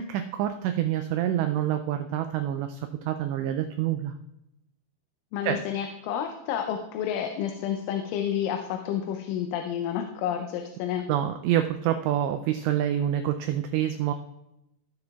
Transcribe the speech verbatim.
Che è accorta che mia sorella non l'ha guardata, non l'ha salutata, non gli ha detto nulla. Ma non Cioè se n'è accorta oppure, nel senso, anche lì ha fatto un po' finta di non accorgersene? No, io purtroppo ho visto in lei un egocentrismo